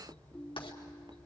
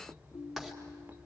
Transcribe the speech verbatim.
(no speech)